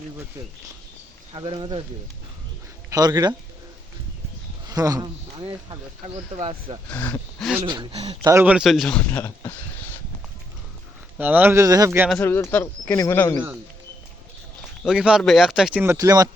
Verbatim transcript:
সাগরের মতো হচ্ছে সাগর কিটা আমি সাগর সাগর তো বাচ্চা তার উপরে চলছে না আমার ভিতরে যেসব জ্ঞান আছে তার কেন মনে হয়নি ও কি পারবে এক চাষ তিনবার তুলে মার